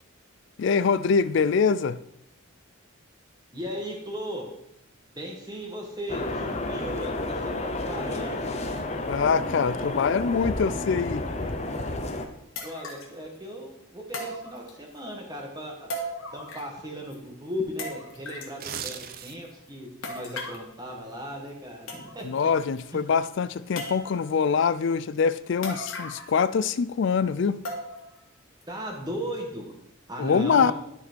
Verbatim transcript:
E aí, Rodrigo, beleza? E aí, Clô? Bem sim, você sumiu, velho. Tá sempre trabalhando? Ah, cara, trabalha muito eu sei. Olha, é que eu vou pegar esse final de semana, cara, pra dar um passeio lá no clube, né? Relembrar dos velhos tempos que, que nós aprontava lá, né, cara? Nó, gente, foi bastante tempão que eu não vou lá, viu? Já deve ter uns, uns quatro ou cinco anos, viu? Tá doido? Ah, Ô, má. não.